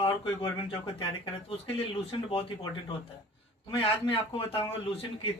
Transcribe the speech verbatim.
और कोई government job की तैयारी करे तो उसके लिए लूसेंट बहुत इंपॉर्टेंट होता है। तो मैं आज मैं आपको बताऊंगा लूसेंट की